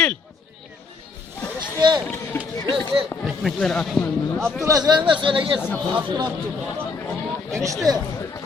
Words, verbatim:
Ekmekleri atmayın. Abdullah sen de söyle gelsin. Abdullah Abdullah. Enişte.